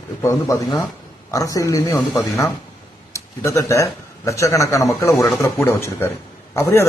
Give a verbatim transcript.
இப்போ வந்து பாத்தீங்கன்னா அரசியல்லையுமே வந்து பாத்தீங்கன்னா கிட்டத்தட்ட லட்சக்கணக்கான மக்களை ஒரு இடத்துல கூட வச்சிருக்காரு. அவரே